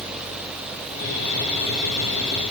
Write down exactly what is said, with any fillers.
(no speech)